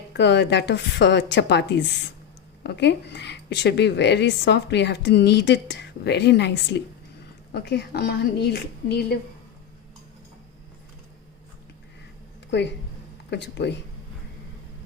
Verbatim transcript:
like uh, that of uh, chapatis. Okay, it should be very soft. We have to knead it very nicely. Okay, amma knead knead koi koncham poi